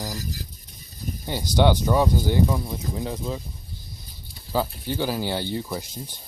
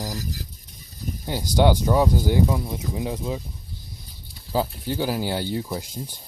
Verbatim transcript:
Um, yeah, starts, drives, there's the aircon, electric windows work. But if you've got any A U questions,